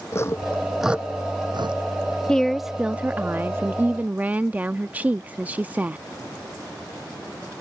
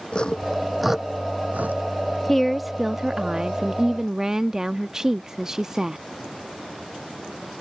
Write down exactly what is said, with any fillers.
Tears filled her eyes and even ran down her cheeks as she sat.